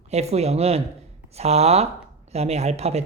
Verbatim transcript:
에프 영은 사, 그 다음에 알파, 베타